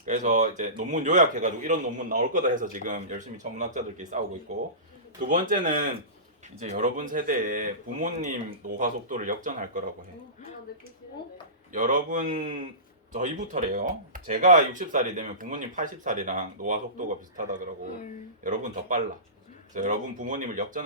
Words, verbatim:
그래서 이제 논문 요약해가지고 이런 논문 나올 거다 해서 지금 열심히 천문학자들끼리 싸우고 있고, 두 번째는 이제 여러분 세대의 부모님 노화 속도를 역전할 거라고 해. 여러분 저희부터래요. 제가 육십 살이 되면 부모님 팔십 살이랑 노화 속도가 비슷하다 그러고 여러분 더 빨라. 그래서 여러분 부모님을 역전